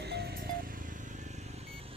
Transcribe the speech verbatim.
(no speech)